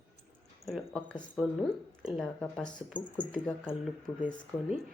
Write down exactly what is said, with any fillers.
ఒక స్పూను ఇలాగ పసుపు, కొద్దిగా కల్లుప్పు వేసుకొని